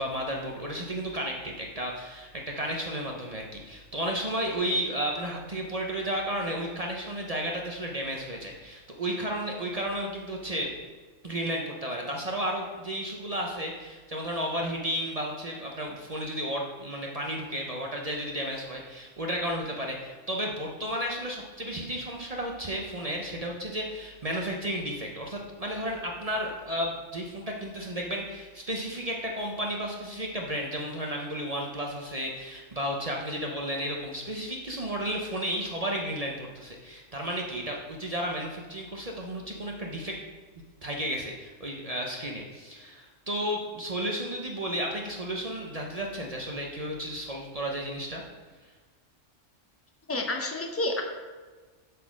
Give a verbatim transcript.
বা মাদারবোর্ড ওটার সাথে কিন্তু কানেক্টেড একটা একটা কানেকশনের মাধ্যমে আর কি। তো অনেক সময় ওই আপনার হাত থেকে পড়ে টরে যাওয়ার কারণে ওই কানেকশনের জায়গাটাতে আসলে ড্যামেজ হয়ে যায়। তো ওই কারণে ওই কারণেও কিন্তু হচ্ছে গ্রিন লাইট করতে পারে। তাছাড়াও আরো যে ইস্যুগুলো আছে যেমন ধরেন ওভারহিটিং বা হচ্ছে আপনার ফোনে যদি মানে পানি ঢুকে বা ওয়াটার যায় যদি ড্যামেজ হয় ওটার কারণ হতে পারে। তবে বর্তমানে আসলে সবচেয়ে বেশি যে সমস্যাটা হচ্ছে ফোনের সেটা হচ্ছে যে ম্যানুফ্যাকচারিং ডিফেক্ট। অর্থাৎ মানে ধরেন আপনার যে ফোনটা কিনতেছেন দেখবেন স্পেসিফিক একটা কোম্পানি বা স্পেসিফিক একটা ব্র্যান্ড, যেমন ধরেন আমি বলি ওয়ান প্লাস আছে বা হচ্ছে আপনি যেটা বললেন এরকম স্পেসিফিক কিছু মডেলের ফোনেই সবারই গ্রিন লাইট করতেছে। তার মানে কি এটা হচ্ছে যারা ম্যানুফ্যাকচারিং করছে তখন হচ্ছে কোনো একটা ডিফেক্ট থাকে গেছে ওই স্ক্রিনে। তো সলিউশন যদি বলি, আপনি কি সলিউশন জানতে চাচ্ছেন যে আসলে কিভাবে হচ্ছে সলভ করা যায় জিনিসটা? হ্যাঁ আসলে কি